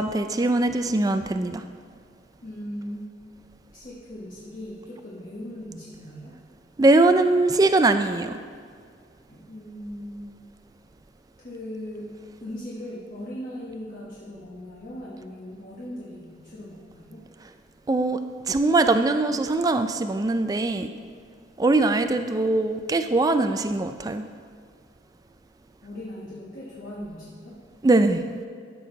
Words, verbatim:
저한테 질문해 주시면 됩니다. 음, 혹시 그 음식이 무조건 매운 음식인가요? 매운 음식은 아니에요. 음, 그 음식을 어린아이가 주로 먹나요? 아니면 어른들이 주로 먹나요? 어, 정말 남녀노소 상관없이 먹는데 어린아이들도 꽤 좋아하는 음식인 것 같아요. 어린아이들도 꽤 좋아하는 음식이요? 네네.